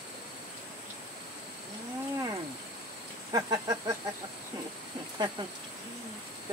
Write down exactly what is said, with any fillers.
Mmm.